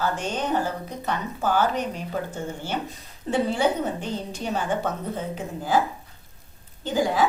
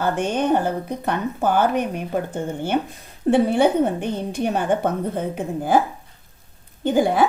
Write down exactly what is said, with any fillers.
அதே அளவுக்கு கண் பார்வையை மேம்படுத்துறதுலையும் இந்த மிளகு வந்து இன்றியமையாத பங்கு வகிக்குதுங்க. இதில்